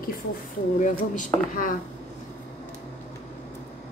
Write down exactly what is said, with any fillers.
Que fofura, vamos espirrar.